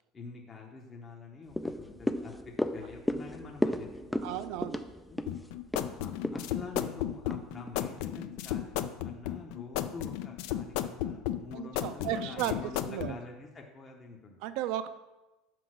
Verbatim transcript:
ఇన్ని క్యాలరీస్ తినాలని ఒకటి ఉంటది. అది తెలియకుండానే మనం అది తింటాం. అవునవును. అట్లా నేను ఆహ్, నా మెయింటెనెన్స్ క్యాలరీస్ కన్నా రోజు ఒకసారి కన్నా మూడు కొంచెం వందల ఎక్స్‌ట్రా నాలుగు వందల తీసుకోవాలి. క్యాలరీస్ ఎక్కువగా తింటున్నా. అంటే ఒక